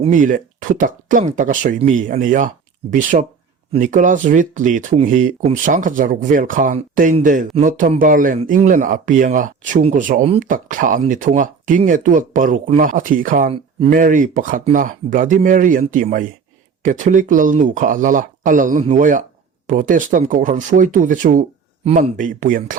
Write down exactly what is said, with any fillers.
mi le thutak tlang taka soimi ania Bishop Nicholas Ridley thung hi kum sang khat zaruk vel khan Tyndale Northumberland England apianga chung ko zom tak thla am ni thunga king etuat parukna athi khan Mary pakhatna Bloody Mary anti mai Catholic lalnu kha alala alal nuaya Protestant ko ran suai tu te chu man be puyan